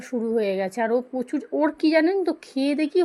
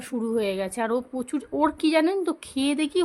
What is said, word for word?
শুরু হয়ে গেছে। আর ও প্রচুর, ওর কি জানেন তো, খেয়ে দেখি